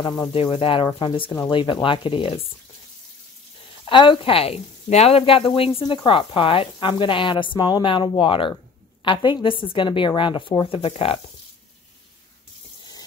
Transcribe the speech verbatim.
what I'm going to do with that, or if I'm just going to leave it like it is. Okay, now that I've got the wings in the crock pot, I'm going to add a small amount of water. I think this is going to be around a fourth of a cup.